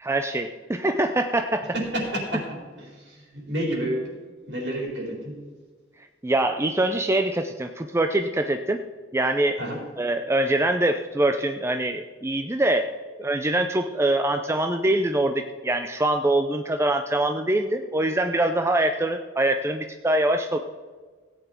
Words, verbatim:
Her şey. Ne gibi? Nelere dikkat ettin? Ya ilk önce şeye dikkat ettim. Footwork'e dikkat ettim. Yani Aha. e, önceden de footwork'ün hani iyiydi de önceden çok e, antrenmanlı değildin oradaki. Yani şu anda olduğun kadar antrenmanlı değildi. O yüzden biraz daha ayakların ayakların bir tık daha yavaş kalıyor.